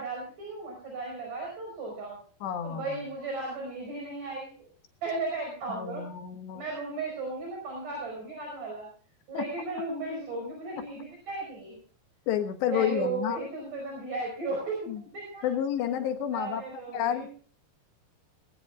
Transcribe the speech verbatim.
डालती हूँ, मच्छरदानी लगाए तो सो जाओ। तो भाई मुझे रात भर नींद ही नहीं आई। पहले का एक काम करो, मैं रूम में ही सोऊंगी, मैं पंखा कर लूंगी रात वाला, लेकिन मैं रूम में ही सोऊंगी, मुझे नींद ही नहीं आएगी। सही, पर वही है ना, पर वही है ना, देखो माँ बाप का प्यार